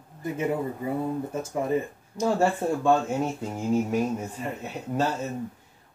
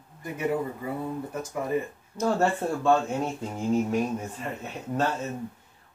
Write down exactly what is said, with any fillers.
they get overgrown, but that's about it. No, that's about anything. You need maintenance. Not